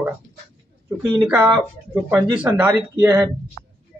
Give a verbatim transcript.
होगा, क्योंकि इनका जो पंजी संधारित किए हैं